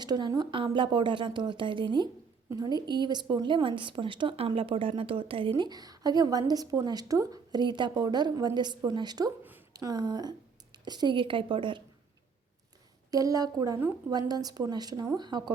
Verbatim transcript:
Next ನಾನು ಆಮ್ಲ ಪೌಡರ್ನ ತೊಗೊಳ್ತಾ ಇದ್ದೀನಿ. ನೋಡಿ, ಈ ಸ್ಪೂನ್ಲೆ ಒಂದು ಸ್ಪೂನಷ್ಟು ಆಮ್ಲ ಪೌಡರ್ನ ತೊಗೊಳ್ತಾ ಇದ್ದೀನಿ. ಹಾಗೆ ಒಂದು ಸ್ಪೂನಷ್ಟು ರೀತಾ ಪೌಡರ್, ಒಂದು ಸ್ಪೂನಷ್ಟು ಸೀಗೆಕಾಯಿ ಪೌಡರ್ ಎಲ್ಲ ಕೂಡ ಒಂದೊಂದು ಸ್ಪೂನಷ್ಟು ನಾವು ಹಾಕೋ